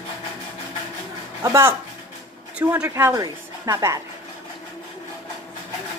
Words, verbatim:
About two hundred calories. Not bad.